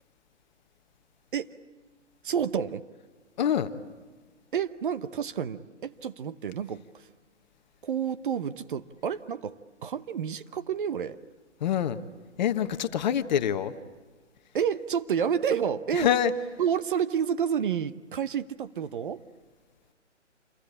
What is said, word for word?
え、そうだったの？うん。え、なんか確かに、え、ちょっと待って、なんか、後頭部、ちょっと、あれなんか、髪短くね俺。うん。え、なんかちょっとハゲてるよ。え、ちょっとやめてよ。え、俺それ気づかずに会社行ってたってこと？